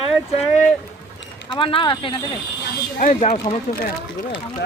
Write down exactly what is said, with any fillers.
আমার নাও আছে না দেবে। এই যাও সমস্যা